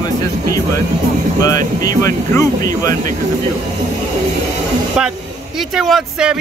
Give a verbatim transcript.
It was just B one, but B one grew B one because of you. But teacher was saying